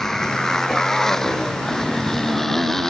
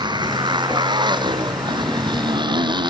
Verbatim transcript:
(no speech)